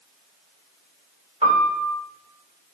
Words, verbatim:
(no speech)